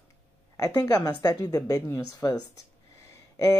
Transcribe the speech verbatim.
I think I must start with the bad news first. Uh,